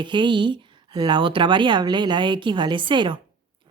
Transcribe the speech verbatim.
G I, la otra variable, la X, vale cero.